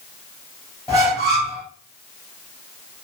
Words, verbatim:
(no speech)